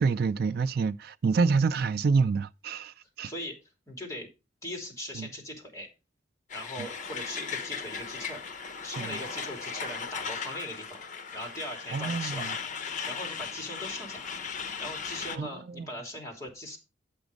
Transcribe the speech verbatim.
对对对，而且你再加热它还是硬的。所以你就得第一次吃先吃鸡腿，然后或者吃一个鸡腿一个鸡翅，剩了一个鸡翅鸡翅呢你打包放另一个地方，然后第二天早上吃完，然后你把鸡胸都剩下，然后鸡胸呢你把它剩下做鸡丝。